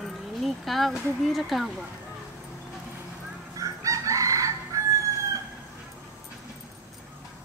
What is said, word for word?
Nikah udah direkam ba.